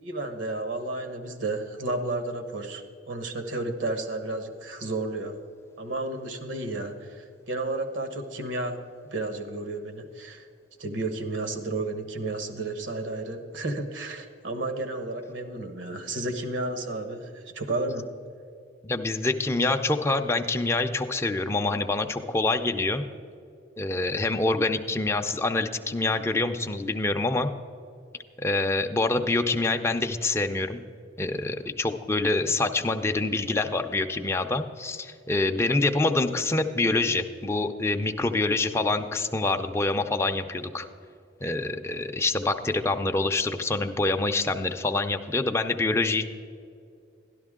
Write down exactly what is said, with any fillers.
İyi ben de ya. Vallahi aynı biz de. Lablarda rapor. Onun dışında teorik dersler birazcık zorluyor. Ama onun dışında iyi ya. Genel olarak daha çok kimya birazcık yoruyor beni. İşte biyokimyasıdır, organik kimyasıdır hepsi ayrı ayrı. Ama genel olarak memnunum ya. Size kimya nasıl abi? Çok ağır mı? Ya bizde kimya çok ağır. Ben kimyayı çok seviyorum ama hani bana çok kolay geliyor. Ee, hem organik kimya, siz analitik kimya görüyor musunuz bilmiyorum ama e, bu arada biyokimyayı ben de hiç sevmiyorum. Ee, çok böyle saçma derin bilgiler var biyokimyada. Ee, benim de yapamadığım kısım hep biyoloji. Bu e, mikrobiyoloji falan kısmı vardı. Boyama falan yapıyorduk. Ee, işte bakteri gamları oluşturup sonra boyama işlemleri falan yapılıyor da ben de biyolojiyi